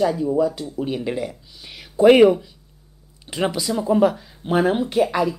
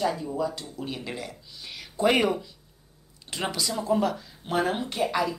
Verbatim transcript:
Uchaji wa watu uliendelea. Kwa hiyo tunaposema kwamba mwanamke